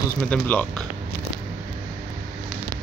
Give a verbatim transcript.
mit dem Vlog.